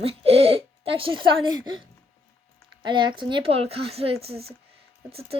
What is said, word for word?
Tak się stanie. Ale jak to nie Polka, to, to, to, to,